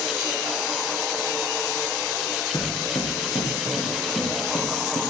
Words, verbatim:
(no speech)